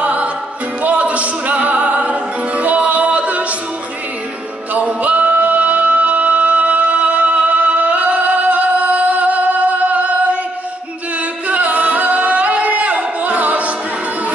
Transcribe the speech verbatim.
Pode chorar, pode sorrir tão bem.